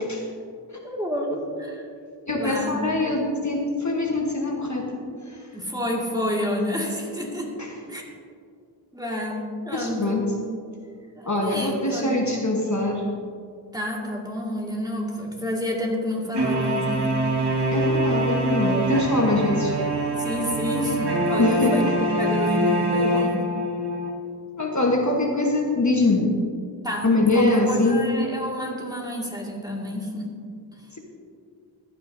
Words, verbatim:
Eu peço Pronto. para eu decido, foi mesmo a decisão correta. Foi, foi, olha. Vá, Mas pronto. pronto. Olha, vou deixar ir descansar. Tá, tá bom, olha, não, fazia tempo que não falava mais. É verdade, temos falado mais vezes. Sim, sim, olha, foi Pronto, olha, qualquer coisa diz-me. Tá, Amanhã, qualquer assim. coisa eu mando uma mensagem também.